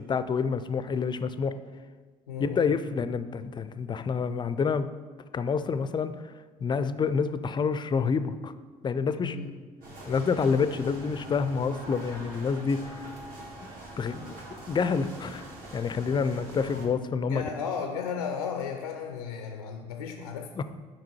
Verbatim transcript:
بتاعته، ايه المسموح ايه اللي مش مسموح، يبدا يف لان انت انت انت احنا عندنا كمصر مثلا نسبه نسبه تحرش رهيبه، لان الناس مش الناس دي ما اتعلمتش، الناس دي مش فاهمه اصلا، يعني الناس دي جهله. يعني خلينا نكتفي بوصف ان هم اه جهله. اه هي فعلا يعني ما فيش معرفه.